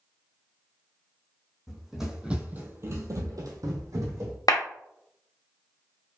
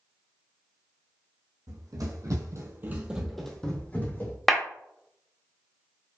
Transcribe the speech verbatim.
(no speech)